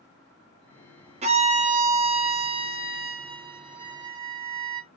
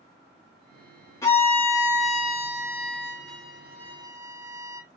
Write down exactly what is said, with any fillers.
(no speech)